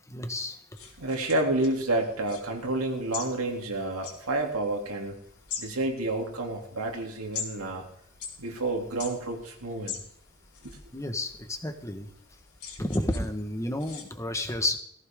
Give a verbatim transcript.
Yes. Russia believes that uh, controlling long range uh, firepower can decide the outcome of battles even uh, before ground troops move in. Yes, exactly. And you know, Russia's